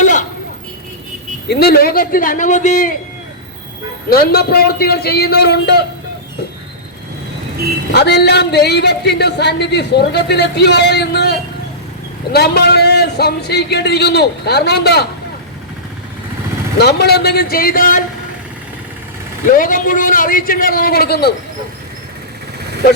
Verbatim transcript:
ഇന്ന് ലോകത്തിൽ അനവധി നന്മ പ്രവൃത്തികൾ ചെയ്യുന്നവരുണ്ട്. അതെല്ലാം ദൈവത്തിന്റെ സന്നിധി സ്വർഗത്തിലെത്തിയോ എന്ന് നമ്മൾ സംശയിക്കേണ്ടിയിരിക്കുന്നു. കാരണം എന്താ? നമ്മൾ എന്തെങ്കിലും ചെയ്താൽ ലോകം മുഴുവൻ അറിയിച്ചിട്ടാണ് നമ്മൾ കൊടുക്കുന്നത്.